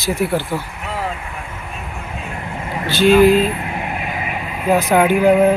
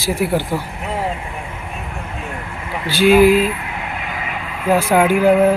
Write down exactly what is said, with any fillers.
शेती करतो जी या साडीला